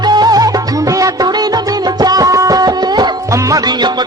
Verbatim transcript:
ਮੁੰਡਿਆ ਕੁੜੀ ਨੂੰ ਦਿਨ ਚਾਰ ਅੰਮਾ ਦੀਆਂ